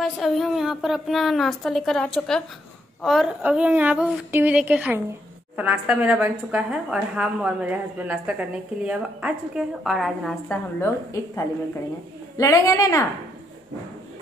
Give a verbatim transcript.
बस अभी हम यहाँ पर अपना नाश्ता लेकर आ चुका है और अभी हम यहाँ पर टीवी देख के खाएंगे। तो नाश्ता मेरा बन चुका है और हम और मेरे हस्बैंड नाश्ता करने के लिए अब आ चुके हैं और आज नाश्ता हम लोग एक थाली में करेंगे। लड़ेंगे नहीं ना?